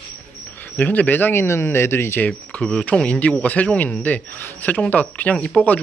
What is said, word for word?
현재 매장에 있는 애들이 이제 그 총 인디고가 세 종 있는데 세 종 다 그냥 이뻐가지고